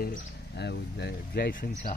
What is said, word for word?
जय सिंह साहब।